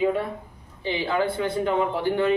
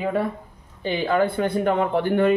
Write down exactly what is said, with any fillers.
ভিডিওটা এই আরএক্স মেশিনটা আমার কদিন ধরে